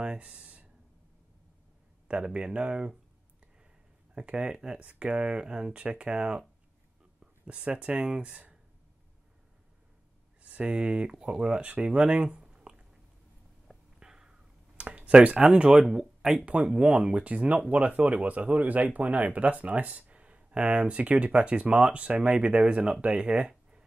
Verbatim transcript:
Nice. That'll be a no. Okay, let's go and check out the settings. See what we're actually running. So it's Android eight point one, which is not what I thought it was. I thought it was eight point oh, but that's nice. Um, security patch is March, so maybe there is an update here.